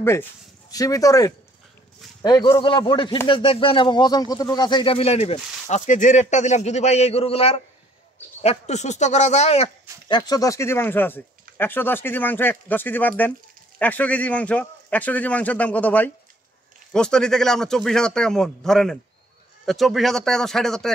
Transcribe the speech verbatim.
সীমিত রেট। এই গরুগুলা বডি ফিটনেস দেখবেন এবং ওজন কতটুকু আছে এটা মিলাই নেবেন। আজকে যে রেটটা দিলাম, যদি ভাই এই গরুগুলার একটু সুস্থ করা যায়, একশো দশ কেজি মাংস আছে, একশো দশ কেজি মাংস, দশ কেজি বাদ দেন, একশো কেজি মাংস, একশো কেজি মাংসের দাম কত ভাই? গোস্ত নিতে গেলে আপনার চব্বিশ হাজার টাকা মন ধরে নেন, তো চব্বিশ হাজার টাকা ষাট হাজার টাকা